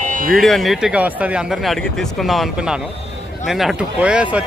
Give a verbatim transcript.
Video నీట్గా వస్తుంది అందరినీ అడిగి తీసుకుందాం అనుకున్నాను. నేను అటు పోయేసి